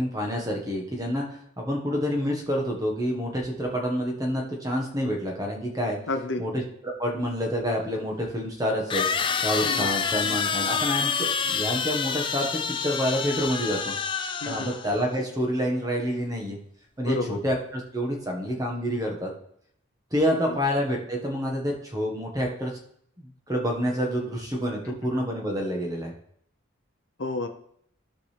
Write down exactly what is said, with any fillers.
पाहण्यासारखी आहे, की ज्यांना आपण कुठेतरी मिस करत होतो, की मोठ्या चित्रपटांमध्ये त्यांना तो चान्स नाही भेटला. कारण की काय अगदी. मोठे चित्रपट म्हणलं तर काय आपले मोठे फिल्म स्टारच आहेत. शाहरुख खान, सलमान खान. आपण यांच्या यांच्या मोठ्या स्टारचेच पिक्चर पाहायला थिएटरमध्ये जातो. पण आता त्याला काही स्टोरी लाईन राहिलेली नाहीये. पण हे बरोबर. छोटे ॲक्टर्स एवढी चांगली कामगिरी करतात. ते आता पाहायला भेटतंय. तर मग आता ते छो मोठ्या ॲक्टर्सकडे बघण्याचा जो दृष्टिकोन आहे, तो पूर्णपणे बदलला गेलेला आहे. हो.